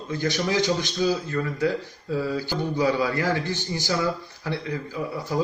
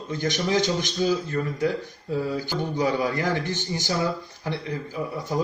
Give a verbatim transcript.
yaşamaya çalıştığı yönünde e, bulgular var. Yani biz insana hani e, atalar